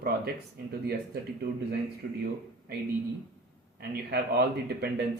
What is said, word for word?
projects into the S thirty-two Design Studio I D E, and you have all the dependencies